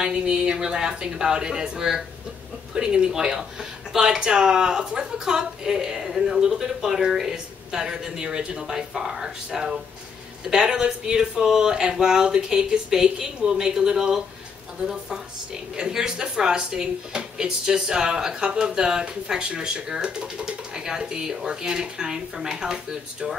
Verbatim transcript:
me and we're laughing about it as we're putting in the oil. But uh, a fourth of a cup and a little bit of butter is better than the original by far. So the batter looks beautiful, and while the cake is baking, we'll make a little a little frosting. And here's the frosting. It's just uh, a cup of the confectioner sugar. I got the organic kind from my health food store.